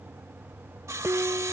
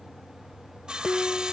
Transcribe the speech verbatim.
(no speech)